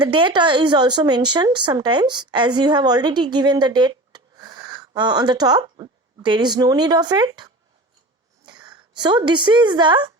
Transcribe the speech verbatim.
The date uh, is also mentioned sometimes, as you have already given the date uh, on the top. There is no need of it. So this is the